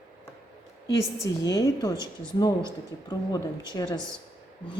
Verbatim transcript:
І з цієї точки, знову ж таки, проводимо через